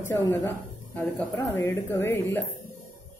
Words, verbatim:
வச்சவங்க தான். அதுக்கப்புறம் அதை எடுக்கவே இல்லை.